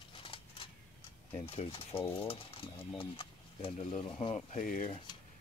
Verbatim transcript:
into the foil. Now I'm going to bend a little hump here